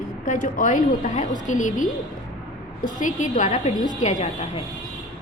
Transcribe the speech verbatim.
का जो ऑयल होता है उसके लिए भी उससे के द्वारा प्रोड्यूस किया जाता है।